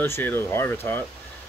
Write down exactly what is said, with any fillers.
associated with Harvard taught.